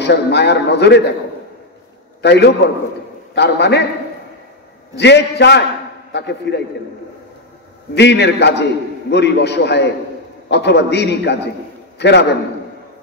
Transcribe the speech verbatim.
মায়ার নজরে দেখো, তাইলেও বরকত। তার মানে যে চায় তাকে ফিরাইতে নেই দ্বীনের কাজে, গরিব অসহায় অথবা দ্বীনি কাজে ফেরাবেন না।